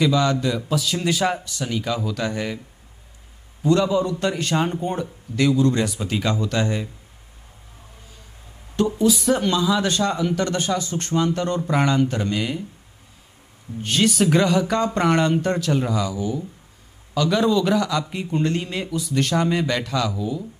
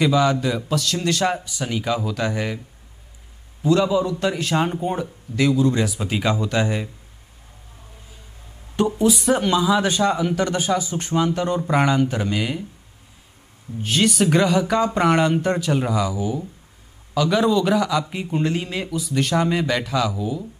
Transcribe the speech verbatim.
के बाद पश्चिम दिशा शनि का होता है। पूरब और उत्तर ईशान कोण देवगुरु बृहस्पति का होता है। तो उस महादशा, अंतरदशा, सूक्ष्मांतर और प्राणांतर में जिस ग्रह का प्राणांतर चल रहा हो, अगर वो ग्रह आपकी कुंडली में उस दिशा में बैठा हो